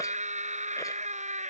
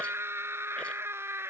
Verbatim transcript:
(no speech)